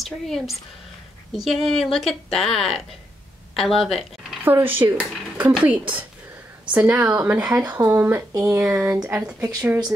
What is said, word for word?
Streams. Yay, look at that. I love it. Photo shoot complete. So now I'm gonna head home and edit the pictures